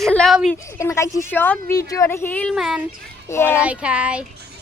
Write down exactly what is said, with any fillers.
Så laver vi en rigtig short video af det hele, mand. Yeah. Hej, Kai.